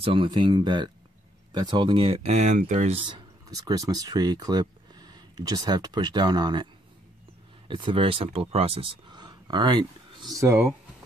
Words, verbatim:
It's the only thing that that's holding it. And there's this Christmas tree clip. You just have to push down on it. It's a very simple process. Alright, so